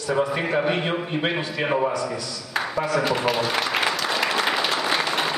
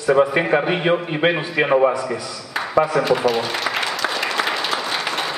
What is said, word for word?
Sebastián Carrillo y Venustiano Vázquez. Pasen, por favor.